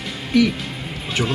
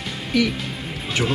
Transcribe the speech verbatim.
Y yo